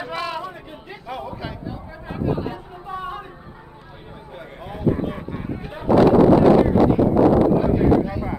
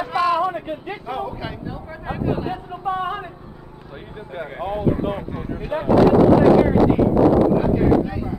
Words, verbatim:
five hundred conditional. Oh, okay. No further I'm conditional five hundred. So you just got all the stuff. Is that conditional that guaranteed? That's guaranteed.